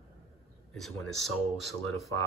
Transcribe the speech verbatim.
is when his soul solidifies.